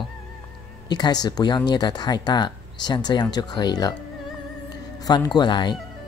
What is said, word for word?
一开始不要捏得太大，像这样就可以了。翻过来，